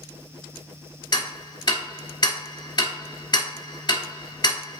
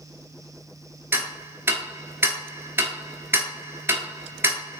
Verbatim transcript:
(no speech)